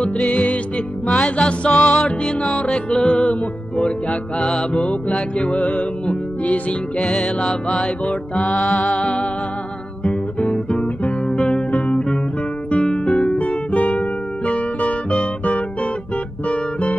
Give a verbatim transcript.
triste, mas a sorte não reclamo, porque a cabocla que eu amo dizem que ela vai voltar.